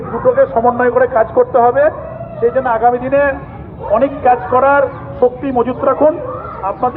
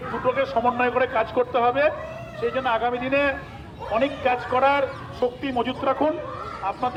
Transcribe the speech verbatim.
দুটোকে সমন্বয় করে কাজ করতে হবে। সেই জন্য আগামী দিনে অনেক কাজ করার শক্তি মজুত রাখুন। আপনাদের